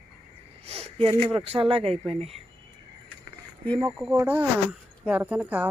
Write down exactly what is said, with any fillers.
ఇవన్నీ వృక్షాల్లాగా అయిపోయినాయి. ఈ మొక్క కూడా ఎవరికైనా కావాలి